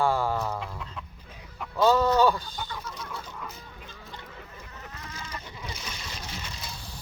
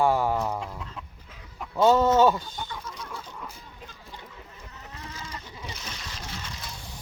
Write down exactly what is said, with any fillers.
아, 아,